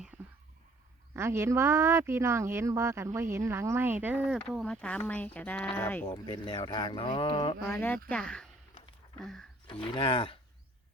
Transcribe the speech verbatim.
เอาเห็นบ่พี่น้องเห็นบ่กันว่าเห็นหลังไม่เด้อโทรมาถามไม่ก็ได้ครับผมเป็นแนวทางเนาะพอแล้วจ้ะผีหน้า